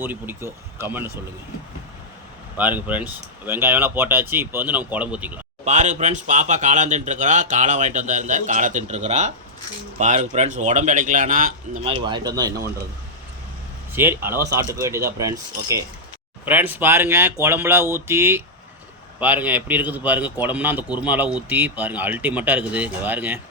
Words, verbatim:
பூரி பிடிக்கும் கமெண்ட் சொல்லுங்கள். பாருங்கள் ஃப்ரெண்ட்ஸ், வெங்காயம்லாம் போட்டாச்சு. இப்போ வந்து நம்ம குழம்பு ஊற்றிக்கலாம். பாருங்கள் ஃப்ரெண்ட்ஸ், பாப்பா காளான் தின்ட்டுருக்குறா. காளான் வாங்கிட்டு வந்தா இருந்தால் காளை தின்ட்டுருக்குறா. பாருங்கள் ஃப்ரெண்ட்ஸ், உடம்பு இடைக்கலான்னா இந்த மாதிரி வாங்கிட்டு வந்தால் என்ன பண்ணுறது? சரி, அளவாக சாப்பிட்டுக்க வேண்டியதான் ஃப்ரெண்ட்ஸ். ஓகே ஃப்ரெண்ட்ஸ், பாருங்கள் குழம்புலாம் ஊற்றி பாருங்கள் எப்படி இருக்குது பாருங்கள். குழம்புனா அந்த குருமாலாம் ஊற்றி பாருங்கள் அல்டிமேட்டாக இருக்குது. இங்கே பாருங்கள்,